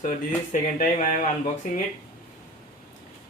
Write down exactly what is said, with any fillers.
So this is second time I am unboxing it.